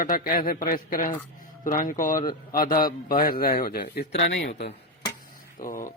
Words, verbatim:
तक ऐसे प्रेस करें तुरंत को और आधा बाहर ज़ाय हो जाए, इस तरह नहीं होता। तो